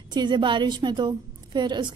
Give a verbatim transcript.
चीज़ें बारिश में, तो फिर